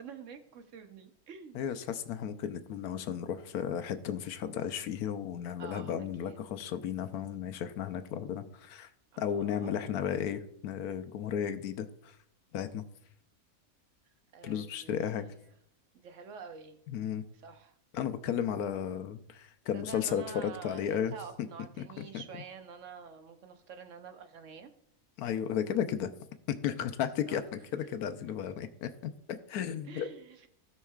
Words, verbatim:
انا هناك وسيبني. ايوه، بس حاسس ان احنا ممكن نتمنى مثلا نروح في حتة مفيش حد عايش فيها ونعملها بقى اه مملكة اكيد. خاصة بينا، فاهم؟ نعيش احنا هناك لوحدنا، او نعمل اه احنا بقى ايه، آه، جمهورية جديدة بتاعتنا. آه، فلوس بتشتري اي دي حاجة. دي حلوة قوي. مم. صح. انا بتكلم على كان تصدق ان مسلسل اتفرجت عليه، انا انت ايوه. اقنعتني شوية ان انا ممكن اختار ان انا ابقى غنية. ايوه، ده كده كده. خلعتك يعني، كده كده عايزين نبقى أغنياء.